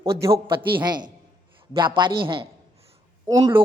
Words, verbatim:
उद्योगपति हैं, व्यापारी हैं, उन लोग